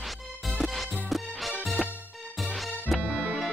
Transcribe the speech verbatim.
(no speech)